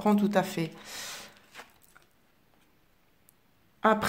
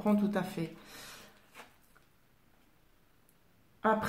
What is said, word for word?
comprends tout à fait. Après,